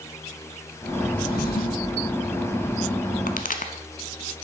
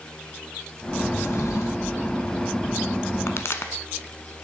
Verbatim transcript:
(no speech)